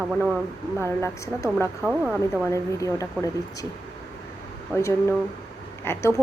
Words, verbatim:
খাবো না, ভালো লাগছে না, তোমরা খাও, আমি তোমাদের ভিডিওটা করে দিচ্ছি। ওই জন্য এত